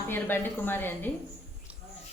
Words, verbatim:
పేరు బండి కుమారి అండి.